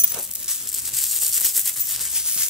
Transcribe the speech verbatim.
(no speech)